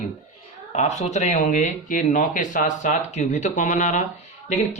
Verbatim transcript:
आप सोच रहे होंगे कि नौ के साथ साथ क्यों भी तो कॉमन आ रहा, लेकिन